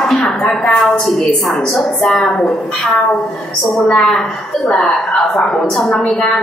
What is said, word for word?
Hạt cacao chỉ để sản xuất ra một pound sô cô la, tức là khoảng bốn trăm năm mươi gam.